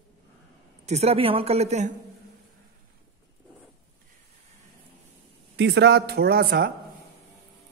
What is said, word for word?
तीसरा भी हल कर लेते हैं। तीसरा थोड़ा सा